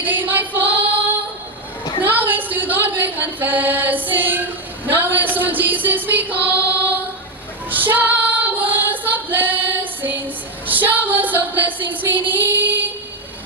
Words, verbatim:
They might fall. Now it's to God we're confessing. Now it's on Jesus we call. Showers of blessings, showers of blessings we need.